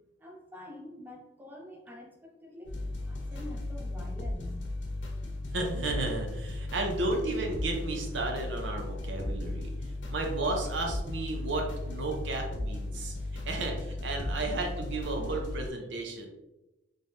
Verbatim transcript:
I'm fine, but call me unexpectedly asking for violence. And don't even get me started on our vocabulary. My boss asked me what no cap means, and I had to give a whole presentation.